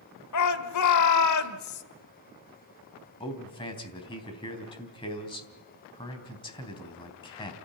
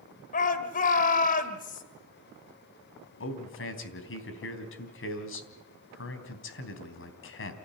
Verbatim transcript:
Advance! Odin fancied that he could hear the two Kalas purring contentedly like cats.